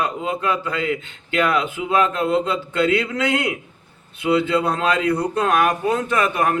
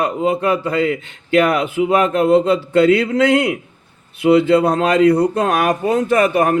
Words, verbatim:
वक़्त है, क्या सुबह का वक़्त करीब नहीं? सो जब हमारी हुक्म आ पहुंचा तो हम